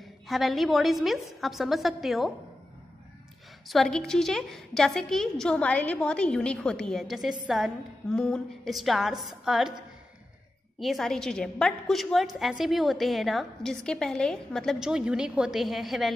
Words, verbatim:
Heavenly bodies means आप समझ सकते हो स्वर्गिक चीज़ें, जैसे कि जो हमारे लिए बहुत ही यूनिक होती है, जैसे सन, मून, स्टार्स, अर्थ, ये सारी चीज़ें। बट कुछ वर्ड्स ऐसे भी होते हैं ना जिसके पहले मतलब जो यूनिक होते हैं हेवनली